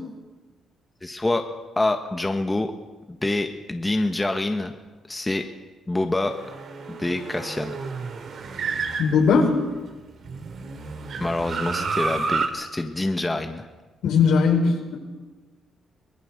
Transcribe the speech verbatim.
C'est soit A. Django, B. Din Djarin, C. Boba, D. Cassian. Boba? Malheureusement, c'était la B. C'était Din Djarin. Din Djarin.